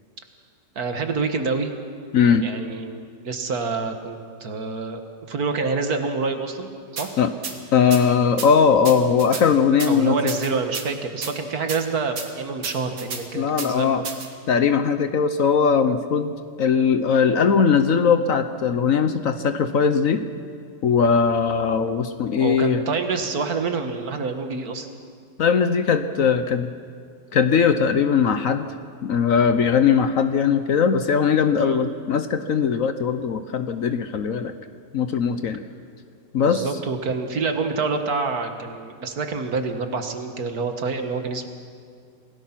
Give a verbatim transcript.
انا بحب ذا ويكند قوي امم. يعني. لسه كنت آه، المفروض ان هو كان هينزل البوم قريب اصلا، صح؟ اه اه اه هو اخر الاغنيه او اللي هو منزل. نزله انا مش فاكر، بس هو كان في حاجه نازله يا اما من شهر تقريبا كده، لا كانت لا نازله قبله. اه تقريبا حاجه زي كده، بس هو المفروض ال- الالبوم اللي نزله اللي هو بتاعت الاغنيه مثلا بتاعت ساكرفايس دي و... واسمه هو كان ايه. تايمليس واحده منهم، واحده من الالبوم الجديد اصلا. تايمليس دي كانت كانت كانت ديو تقريبا مع حد، آه، بيغني مع حد يعني وكده، بس هي اغنيه جامده قوي مم. برضه، ماسكه ترند دلوقتي برضه، خربت الدنيا، خلي بالك، موت الموت يعني. بس بالظبط. وكان في الالبوم بتاعه اللي هو بتاع كان، بس ده كان من بدري من اربع سنين كده، اللي هو طايق اللي هو كان اسمه